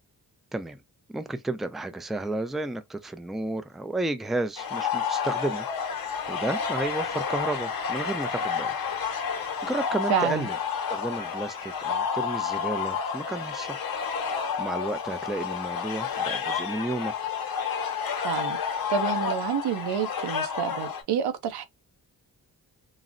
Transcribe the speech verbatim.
تمام. ممكن تبدأ بحاجة سهلة زي إنك تطفي النور أو أي جهاز مش بتستخدمه، وده هيوفر كهرباء من غير ما تاخد بالك. جرب كمان فعلا. تقلل استخدام البلاستيك أو ترمي الزبالة في مكانها الصح، ومع الوقت هتلاقي إن الموضوع بقى جزء من يومك. فعلا. طب يعني لو عندي ولاد في المستقبل، ايه اكتر